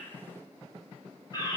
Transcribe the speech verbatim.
(no speech)